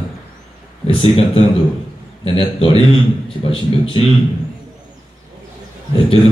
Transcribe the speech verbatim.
Comecei cantando Neneto Dorinho, Sebastião Miltinho, Pedro